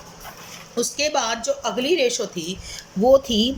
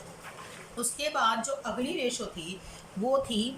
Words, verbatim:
उसके बाद जो अगली रेशो थी वो थी